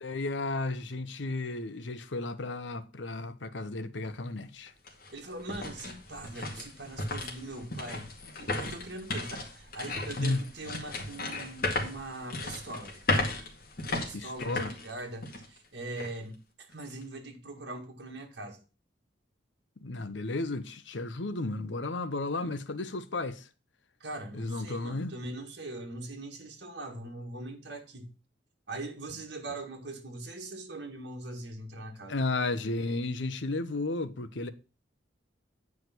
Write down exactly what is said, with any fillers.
Daí a gente, a gente foi lá pra, pra, pra casa dele pegar a caminhonete. Ele falou, mano, se pá, velho, se pá nas coisas do meu pai. Eu tô querendo pensar. Aí eu devo ter uma, uma, uma pistola. Pistola, uma guarda. É, mas a gente vai ter que procurar um pouco na minha casa. Não, beleza, eu te, te ajudo, mano. Bora lá, bora lá, mas cadê seus pais? Cara, eles não estão lá? Também não sei, eu não sei nem se eles estão lá. Vamos, vamos entrar aqui. Aí vocês levaram alguma coisa com vocês ou vocês foram de mãos vazias entrar na casa? A gente, a gente levou, porque ele